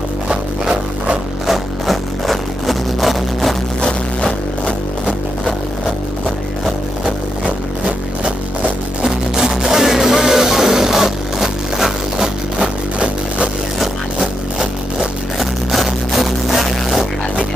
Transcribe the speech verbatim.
(no speech)